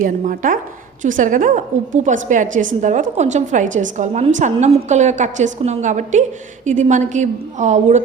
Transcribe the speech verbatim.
అనమాట. చూసారు కదా, ఉప్పు పసుపు యాడ్ చేసిన తర్వాత కొంచెం ఫ్రై చేసుకోవాలి. మనం సన్న ముక్కలుగా కట్ చేసుకున్నాం కాబట్టి ఇది మనకి ఉడక